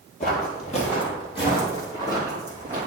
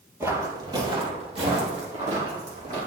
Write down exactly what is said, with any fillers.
(no speech)